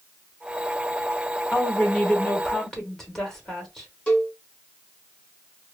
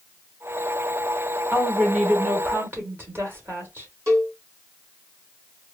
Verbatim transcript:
Oliver needed no prompting to despatch.